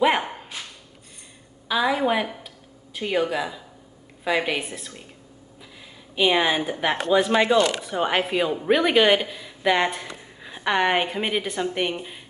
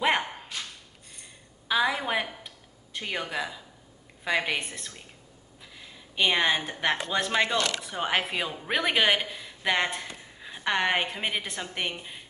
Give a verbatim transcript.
Well, I went to yoga five days this week, and that was my goal. So I feel really good that I committed to something